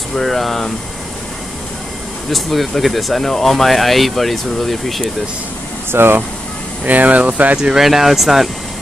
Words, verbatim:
We're um, just look at look at this. I know all my I E buddies would really appreciate this. So here I am at the factory right now. It's not